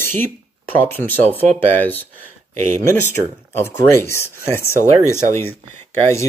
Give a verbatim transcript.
he props himself up as a minister of grace. It's hilarious how these guys use